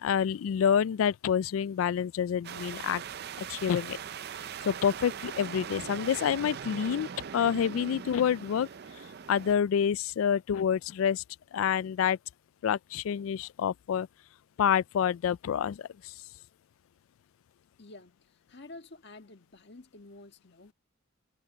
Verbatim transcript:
uh, learned that pursuing balance doesn't mean act achieving it so perfectly every day. Some days I might lean uh, heavily toward work, other days uh, towards rest, and that fluctuation is of a part for the process. Yeah, I'd also add that balance involves love.